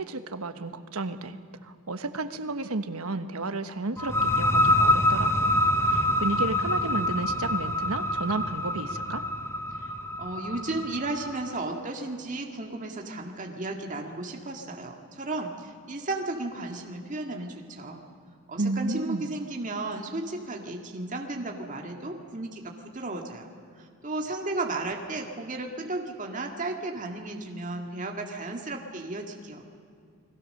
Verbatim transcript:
질까봐 좀 걱정이 돼. 어색한 침묵이 생기면 대화를 자연스럽게 이어가기가 어렵더라고. 분위기를 편하게 만드는 시작 멘트나 전환 방법이 있을까? 어, 요즘 일하시면서 어떠신지 궁금해서 잠깐 이야기 나누고 싶었어요. 처럼 일상적인 관심을 표현하면 좋죠. 어색한 침묵이 음, 생기면 솔직하게 긴장된다고 말해도 분위기가 부드러워져요. 또 상대가 말할 때 고개를 끄덕이거나 짧게 반응해주면 대화가 자연스럽게 이어지기요.